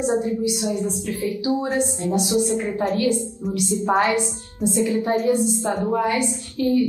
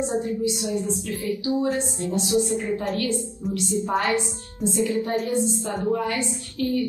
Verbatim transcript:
as atribuições das prefeituras, nas suas secretarias municipais, nas secretarias estaduais e